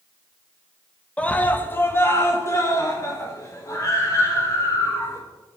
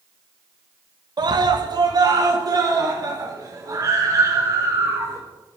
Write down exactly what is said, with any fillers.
Vai, astronauta!